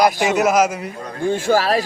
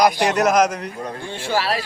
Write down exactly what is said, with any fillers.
পাঁচ টাকা দিলে হয় তুমি দুইশো আড়াইশো